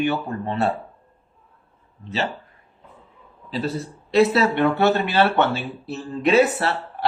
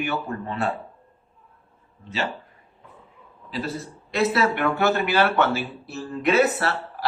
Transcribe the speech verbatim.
pulmonar. ¿Ya? Entonces, este bloqueo terminal, cuando in- ingresa